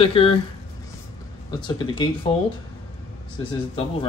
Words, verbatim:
Sticker. Let's look at the gatefold. So this is double